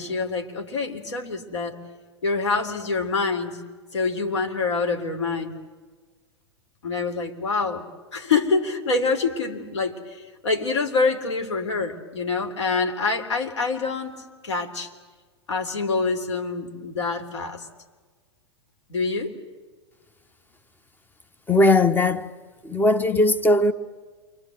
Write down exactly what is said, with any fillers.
she was like, okay, it's obvious that your house is your mind, so you want her out of your mind. And I was like, wow, like how she could, like, like it was very clear for her, you know? And I, I, I don't catch uh, symbolism that fast. Do you? Well, that what you just told me